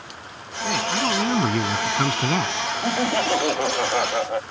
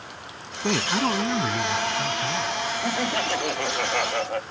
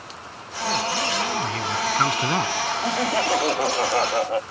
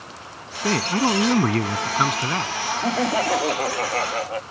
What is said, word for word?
Wait, I don't remember you when it comes to that.